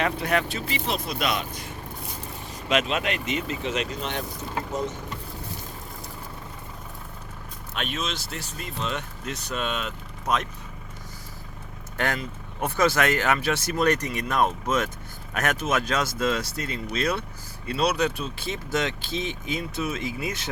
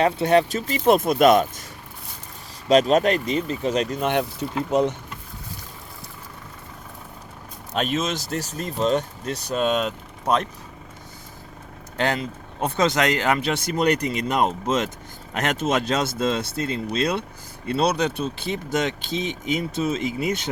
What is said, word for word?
have to have two people for that. But what I did, because I did not have two people, I used this lever, this uh, pipe, and of course I, I'm just simulating it now, but I had to adjust the steering wheel in order to keep the key into ignition